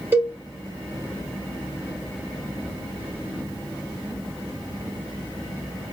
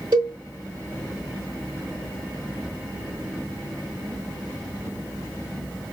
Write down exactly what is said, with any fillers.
(no speech)